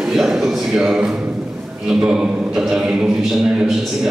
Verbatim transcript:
Jak to cygaro? No bo tata mi mówi, że najlepsze cygaro.